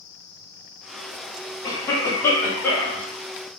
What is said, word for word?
(no speech)